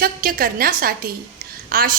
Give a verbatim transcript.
शक्य करण्यासाठी आश